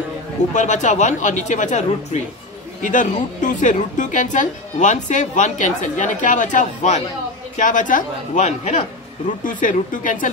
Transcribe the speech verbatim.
ऊपर बचा वन और नीचे बचा रूट थ्री। इधर रूट टू से रूट टू कैंसिल, वन से वन कैंसिल, यानी क्या बचा वन, क्या बचा वन है ना। रूट टू से रूट टू कैंसिल,